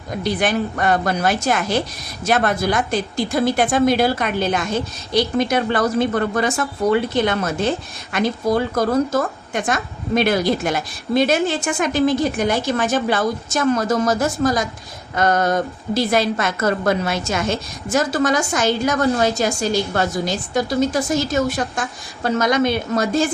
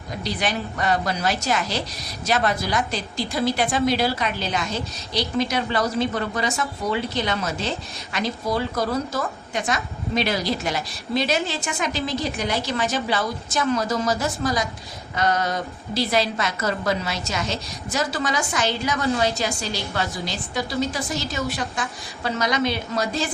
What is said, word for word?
Design बनवायची आहे ज्या बाजूला ते तिथं मी त्याचा मिडल काढलेला आहे. एक मीटर ब्लाऊज मी बरोबर असा फोल्ड केला मध्ये आणि फोल्ड करून तो त्याचा मिडल घेतलेला आहे. मिडल याच्यासाठी मी घेतलेला आहे की माझ्या ब्लाऊजच्या मधोमधच मला डिझाईन पॅकर बनवायचे आहे. जर तुम्हाला साईडला बनवायचे असेल एक बाजूनेच तर तुम्ही तसंही ठेवू शकता, पण मला मध्येच